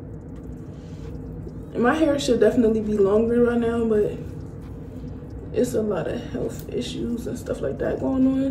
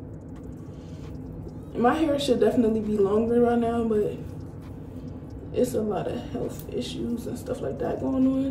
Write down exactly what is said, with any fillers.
My hair should definitely be longer right now, but it's a lot of health issues and stuff like that going on.